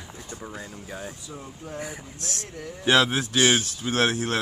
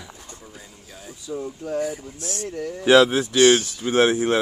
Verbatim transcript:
Just a random guy. I'm so glad we made it. Yeah, this dude, we let it, he let